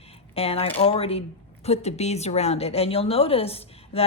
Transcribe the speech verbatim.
and I already put the beads around it. And you'll notice that